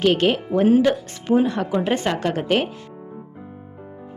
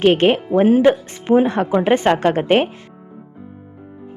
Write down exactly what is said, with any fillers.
ಗೆಗೆ ಒಂದು ಸ್ಪೂನ್ ಹಾಕ್ಕೊಂಡ್ರೆ ಸಾಕಾಗತ್ತೆ.